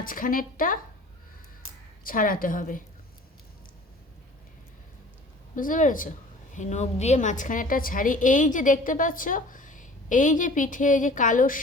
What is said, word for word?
মাঝখানেরটা ছাড়াতে হবে, বুঝতে পেরেছো? নখ দিয়ে মাঝখানেরটা ছাড়ি। এই যে দেখতে পাচ্ছ, এই যে পিঠে যে কালো